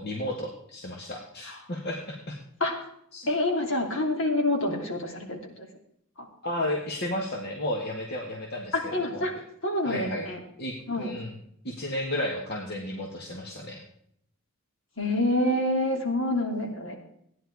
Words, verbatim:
リモートしてました。あ、え、今じゃあ完全リモートでお仕事されてるってことですか？ああ、してましたね。もうやめて、やめたんですあ、けれど今、じゃも。そうなんはいですはい。ね。い、うはい。ん、いちねんぐらいは完全リモートしてましたね。へえ、そうなんですね。